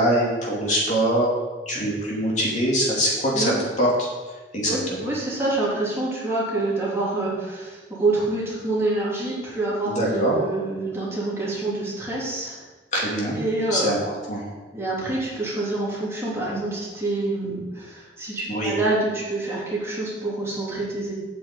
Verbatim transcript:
Et pour le sport, tu es plus motivé, ça c'est quoi que ça t'apporte Oui, exactement? oui, c'est ça, j'ai l'impression, tu vois, que d'avoir, heu, retrouvé toute mon énergie, plus avoir D'accord. de d'interrogations, de stress Très bien, et heu c'est important. et après tu peux choisir en fonction. Par exemple, si tu es, mmh, si tu es Oui. malade, tu peux faire quelque chose pour recentrer tes é